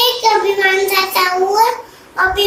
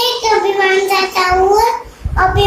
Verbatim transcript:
एक अभिमान चाचा हुआ